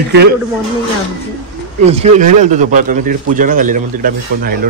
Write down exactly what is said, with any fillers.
इसके घर आलतो झोपा तिकडे पूजा नाही झाली ना, म्हणून तिकडे आम्ही कोण राहिलो